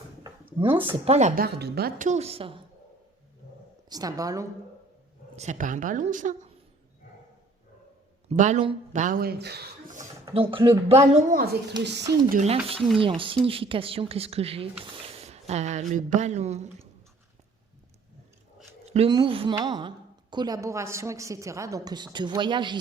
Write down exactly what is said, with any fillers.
Non, c'est pas la barre de bateau, ça. C'est un ballon. C'est pas un ballon, ça? Ballon, bah ouais. Donc, le ballon avec le signe de l'infini en signification, qu'est-ce que j'ai? euh, Le ballon. Le mouvement, hein, collaboration, et cetera. Donc, ce voyage